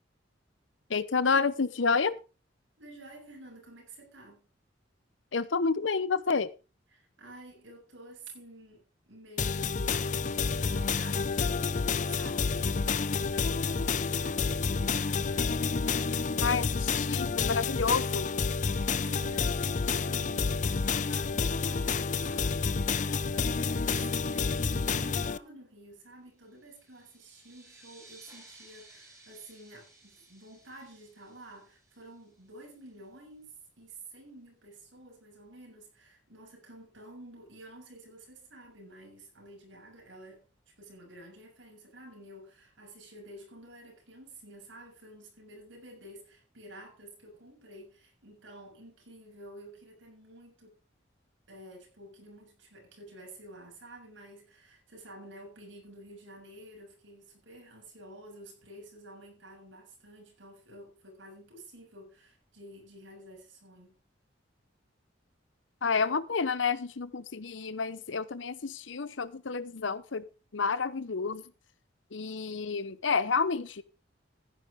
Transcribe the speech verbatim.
Ei, Teodora, tudo jóia? Tudo jóia, Fernanda? Como é que você tá? Eu tô muito bem, e você? Ai, eu tô assim, meio Ai, assisti, foi maravilhoso. tava no Rio, sabe? Toda vez que eu assistia o show, eu sentia, assim, a vontade de estar lá. Foram dois milhões e cem mil pessoas, mais ou menos, nossa, cantando. E eu não sei se você sabe, mas a Lady Gaga, ela é, tipo assim, uma grande referência pra mim. Eu assistia desde quando eu era criancinha, sabe? Foi um dos primeiros D V Ds piratas que eu comprei. Então, incrível. Eu queria ter muito é, tipo, eu queria muito tive- que eu tivesse lá, sabe? Mas você sabe, né, o perigo do Rio de Janeiro, eu fiquei super ansiosa, os preços aumentaram bastante, então eu- foi quase impossível de, de realizar esse sonho. Ah, é uma pena, né? A gente não conseguir ir, mas eu também assisti o show da televisão, foi maravilhoso. E é, realmente.